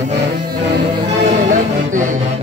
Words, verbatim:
Adelante.